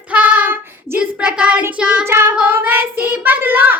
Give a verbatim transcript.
था, जिस प्रकार की चाहो वैसी बदलो